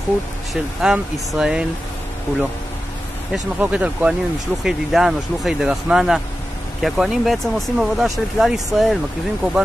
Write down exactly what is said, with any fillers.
זכות של עם ישראל כולו. יש מחלוקת על כהנים עם שלוחי דידן או שלוחי דרחמנה, כי הכהנים בעצם עושים עבודה של כלל ישראל, מקריבים קורבן